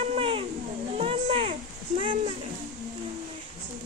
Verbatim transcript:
Mama, mama, mama.